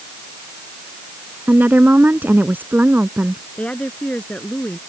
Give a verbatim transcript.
Another moment and it was flung open. They had their fears that Louis